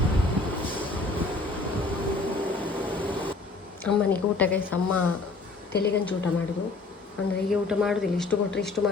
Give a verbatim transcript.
ಅಮ್ಮನಿಗೆ ಊಟ ಕೈಸ ಅಮ್ಮ ತೆಲಿಗಂಚು ಊಟ ಮಾಡೋದು, ಅಂದರೆ ಹೀಗೆ ಊಟ ಮಾಡೋದಿಲ್ಲ, ಇಷ್ಟು ಕೊಟ್ಟರೆ ಇಷ್ಟು